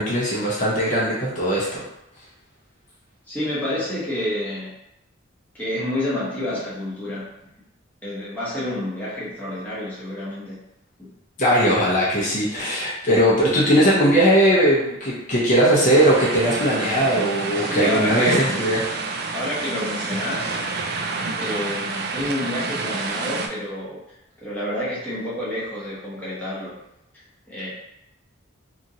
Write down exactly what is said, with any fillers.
reflexión bastante grande con todo esto. Sí, me parece que, que es muy llamativa esa cultura. Eh, va a ser un viaje extraordinario seguramente. Ay, ojalá que sí. Pero, pero tú tienes algún viaje que, que quieras hacer o que tengas planeado o que alguna vez estudiar. Ahora que lo mencionás, eh, tengo un viaje planeado, pero, pero la verdad que estoy un poco lejos de concretarlo. Eh,